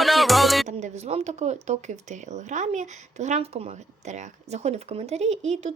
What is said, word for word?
Там, де взлом, токи в Телеграмі, Телеграм в коментарях. Заходимо в коментарі і тут